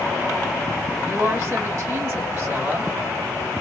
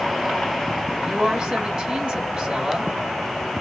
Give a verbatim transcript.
You are seventeen, said Priscilla.